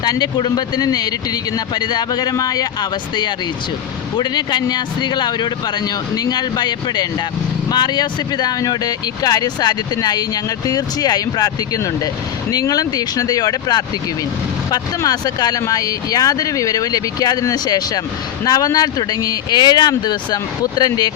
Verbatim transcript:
തൻ്റെ കുടുംബത്തിന് നേരിട്ടിരിക്കുന്ന പരിതാപകരമായ അവസ്ഥയെ അറിയിച്ചു. ഉടനെ കന്യാസ്ത്രീകൾ അവരോട് പറഞ്ഞു, നിങ്ങൾ ഭയപ്പെടേണ്ട. മാറിയോസ് പിതാവിനോട് ഇക്കാര്യസാധ്യത്തിനായി ഞങ്ങൾ തീർച്ചയായും പ്രാർത്ഥിക്കുന്നുണ്ട്. നിങ്ങളും തീക്ഷ്ണതയോടെ പ്രാർത്ഥിക്കുവിൻ. പത്ത് മാസക്കാലമായി യാതൊരു വിവരവും ലഭിക്കാതിരുന്ന ശേഷം നവനാൾ തുടങ്ങി ഏഴാം ദിവസം പുത്രൻ്റെ